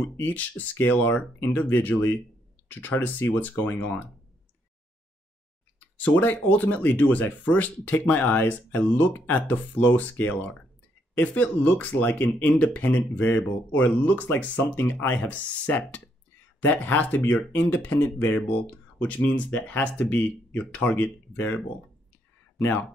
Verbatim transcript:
each scalar individually to try to see what's going on. So what I ultimately do is I first take my eyes, I look at the flow scalar. If it looks like an independent variable or it looks like something I have set, that has to be your independent variable, which means that has to be your target variable. Now,